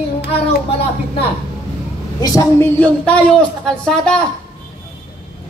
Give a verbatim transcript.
Ang araw malapit na. Isang milyon tayo sa kalsada.